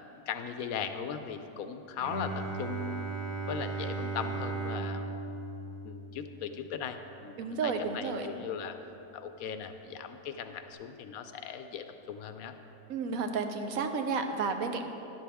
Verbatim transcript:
căng như dây đàn luôn á, thì cũng khó là tập trung với lại dễ phân tâm hơn là, ừm, trước từ trước tới nay. Đúng Thấy rồi, cách đúng này, rồi. kiểu như là, à, ô kê nè, giảm cái căng thẳng xuống thì nó sẽ dễ tập trung hơn đó. Ừm, hoàn toàn chính xác luôn nha. Và bên cạnh